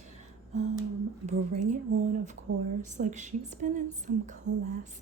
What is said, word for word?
Um, bring it on, of course. Like, she's been in some classes